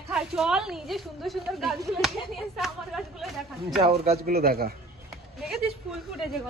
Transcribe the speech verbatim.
চল নিজে সুন্দর সুন্দর গাছগুলো নিয়ে এসে আমার গাছগুলো দেখা। যা ওর গাছগুলো দেখা। দেখেছিস ফুল ফুটেছে।